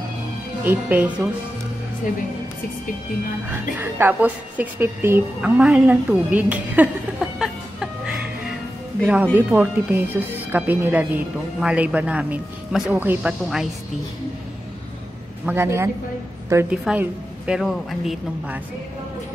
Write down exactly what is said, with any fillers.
eight pesos. seven, six fifty na. Tapos, six fifty. Ang mahal ng tubig. Grabe, forty pesos kape nila dito. Malay ba namin? Mas okay pa tong iced tea. Magkano yan? thirty-five. Pero, ang liit ng baso.